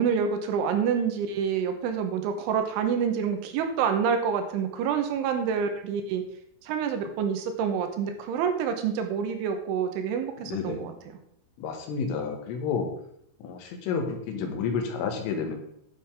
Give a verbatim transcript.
문을 열고 들어왔는지 옆에서 뭐 누가 걸어 다니는지 이런 거 기억도 안 날 것 같은 뭐 그런 순간들이 살면서 몇 번 있었던 것 같은데 그럴 때가 진짜 몰입이었고 되게 행복했었던 것 네네. 같아요. 맞습니다. 그리고 어 실제로 그렇게 이제 몰입을 잘하시게 되면